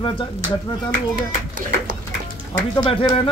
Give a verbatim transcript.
घटना चालू हो गया। अभी तो बैठे रहना।